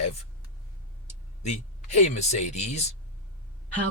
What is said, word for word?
The Hey Mercedes.